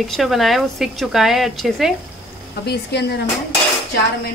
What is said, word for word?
Mixture बनाया वो सिक चुका है अच्छे से। अभी इसके अंदर हमें चार मिनट